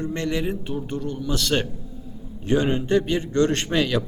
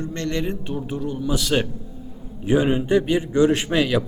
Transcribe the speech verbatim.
Sürmelerin durdurulması yönünde bir görüşme yapıldı.